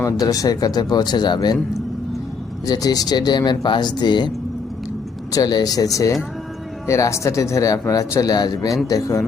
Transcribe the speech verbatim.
সমুদ্র সৈকতে পৌঁছে যাবেন, যেটি স্টেডিয়ামের পাশ দিয়ে চলে এসেছে। এই রাস্তাটি ধরে আপনারা চলে আসবেন। দেখুন